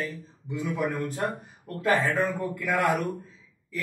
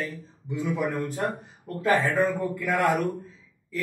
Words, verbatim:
बुझ्नुपर्ने हुन्छ। उक्त हेड्रोनको किनाराहरू